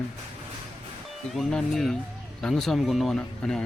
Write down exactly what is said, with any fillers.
ఈ గుండాన్ని రంగస్వామి గుండం అని